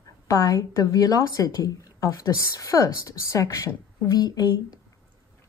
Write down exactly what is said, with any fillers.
by the velocity of the first section, V A.